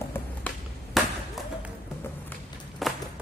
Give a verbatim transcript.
(no speech)